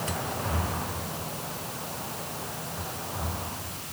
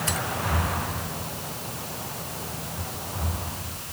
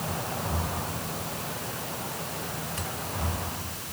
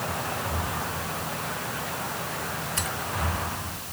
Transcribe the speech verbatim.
(no speech)